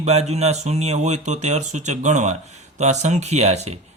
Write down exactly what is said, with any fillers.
બાજુના શૂન્ય હોય તો તે અર્થસૂચક ગણવા. તો આ સંખ્યા છે,